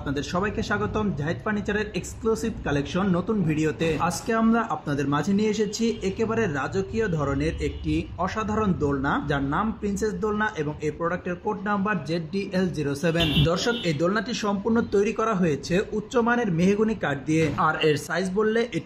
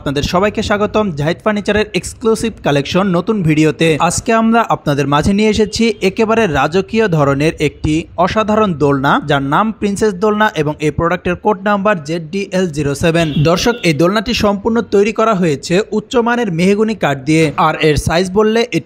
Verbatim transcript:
আপনাদের সবাইকে স্বাগতম জাহিদ ফার্নিচারের এক্সক্লুসিভ কালেকশন নতুন ভিডিওতে। আজকে আমরা আপনাদের মাঝে নিয়ে এসেছি একেবারে রাজকীয় ধরনের একটি অসাধারণ দোলনা, যার নাম প্রিন্সেস দোলনা এবং এই প্রোডাক্টের code number Z D L zero seven. দর্শক, এই দোলনাটি সম্পূর্ণ তৈরি করা হয়েছে উচ্চমানের মেহগনি কাঠ দিয়ে, আর এর সাইজ বললে এটি